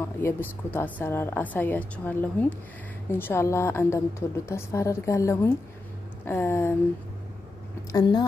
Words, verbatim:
የብስኩት አሰራር አሳያችኋለሁኝ ኢንሻአላህ እንደምትወዱ ተስፋ አደርጋለሁኝ እና